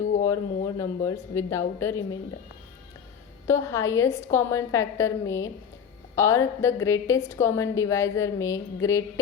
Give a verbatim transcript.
two or more numbers without a remainder. तो highest common factor में और the greatest common divisor में greatest